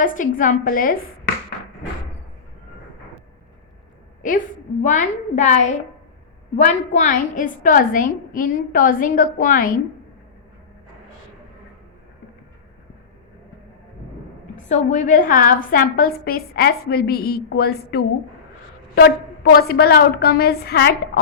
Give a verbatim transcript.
First example is, if one die, one coin is tossing, in tossing a coin, so we will have sample space S will be equals to, to possible outcome is hat